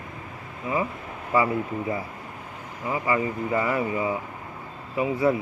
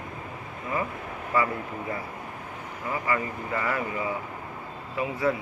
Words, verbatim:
နော်ပါမီဘူတာနော်ပါမီဘူတာပြီးတော့သုံး